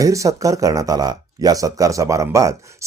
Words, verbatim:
जाहीर सत्कार करण्यात आला। या सत्कार समारंभात